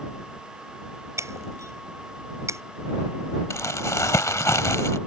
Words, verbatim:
(no speech)